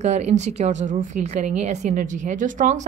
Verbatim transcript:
कर इनसिक्योर ज़रूर फील करेंगे। ऐसी एनर्जी है जो स्ट्रॉन्ग